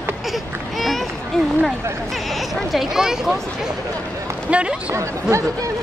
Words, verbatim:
うん、うまい。あ、じゃあ行こう行こう。乗る？